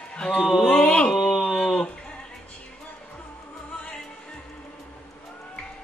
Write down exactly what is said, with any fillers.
Aduh.